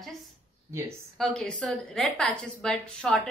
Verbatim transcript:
Patches? Yes. Okay, so red patches but shorter